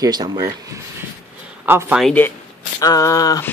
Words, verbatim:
here somewhere. I'll find it. Uh,